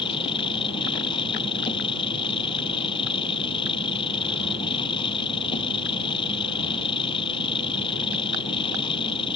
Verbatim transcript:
(no speech)